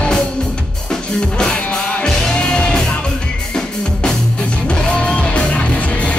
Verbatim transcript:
You right.